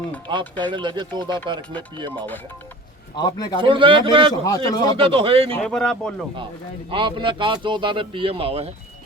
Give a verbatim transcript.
आप कहने लगे चौदह तारीख में पीएम आवा है, आपने कहा हाँ, चलो आप तो है नहीं, आप बोल लो। आपने कहा चौदह में पीएम आवा है,